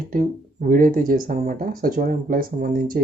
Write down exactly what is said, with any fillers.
Video అయితే చేశాను అనమాట. సచివాలయం ఎంప్లాయీస్ సంబంధించి